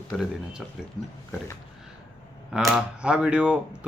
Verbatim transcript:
उत्तरे देण्याचा प्रयत्न करेल. हा व्हिडिओ